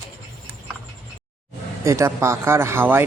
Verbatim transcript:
এটা পাখার হাওয়ায়